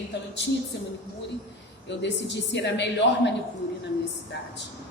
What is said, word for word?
Então eu tinha que ser manicure, eu decidi ser a melhor manicure na minha cidade.